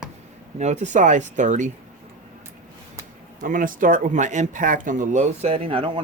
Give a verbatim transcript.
No, it's a size thirty. I'm going to start with my impact on the low setting. I don't want